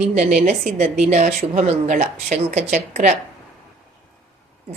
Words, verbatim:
ನಿನ್ನ ನೆನೆಸಿದ ದಿನ ಶುಭಮಂಗಳ. ಶಂಖಚಕ್ರ